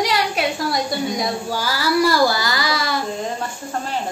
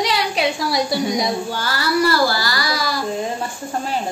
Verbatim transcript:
ಕೆಲಸ ಮಾಡ್ತೊಂಡಿಲ್ಲ. ವಾಮವಾ ಮಸ್ತ್ ಸಮಯ